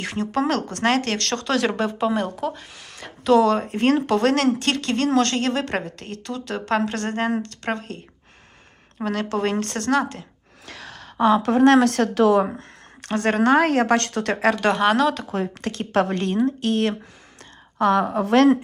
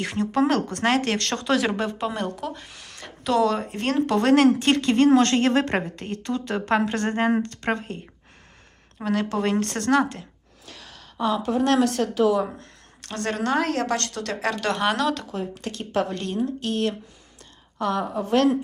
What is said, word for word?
їхню помилку. Знаєте, якщо хтось зробив помилку, то він повинен, тільки він може її виправити. І тут пан президент правий. Вони повинні це знати. А, повернемося до зерна. Я бачу тут Ердогана, такий, такий павлін, і а, він